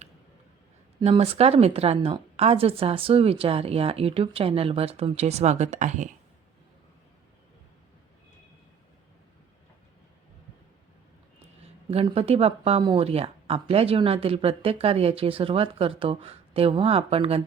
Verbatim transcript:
नमस्कार मित्रांनो, आजचा सुविचार या यूट्यूब चॅनलवर तुमचे स्वागत आहे। गणपती बाप्पा मोरया आपल्या जीवनातील प्रत्येक कार्याची सुरुवात करतो तेव्हा आपण गण